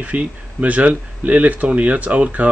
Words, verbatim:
في مجال الإلكترونيات أو الكهرباء.